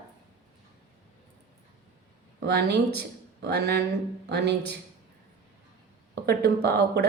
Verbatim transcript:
one inch one and one inch ఒకటి పావు కూడా